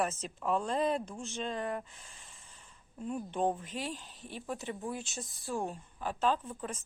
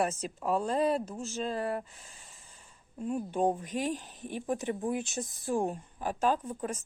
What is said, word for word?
засіб, але дуже ну, довгий і потребує часу. А так використовувати